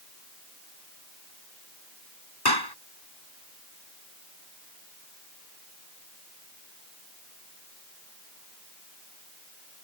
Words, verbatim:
(no speech)